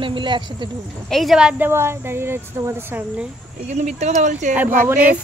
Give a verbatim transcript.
মিলে একসাথে ঢুকবো। এই যে বাদ দেবো দাঁড়িয়ে রয়েছে তোমাদের সামনে, এই কিন্তু মিথ্যে কথা বলছে। আর ভবনে